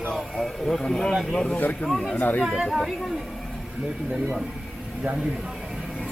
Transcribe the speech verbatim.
തിരക്കൊന്നും അവനറിയില്ല. ലൈവാണ് ജാങ്കിരി.